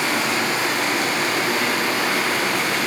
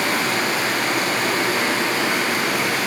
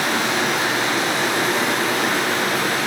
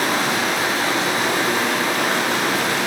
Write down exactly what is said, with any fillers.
(no speech)